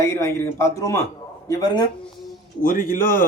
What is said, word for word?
காய்கறி வாங்கியிருக்கேன் பார்த்துருவோமா? இங்கே பாருங்க, ஒரு கிலோ